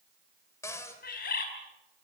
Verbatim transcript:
(no speech)